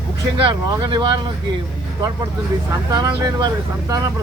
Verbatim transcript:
ముఖ్యంగా రోగ నివారణకి తోడ్పడుతుంది. సంతానం లేని వారికి సంతానం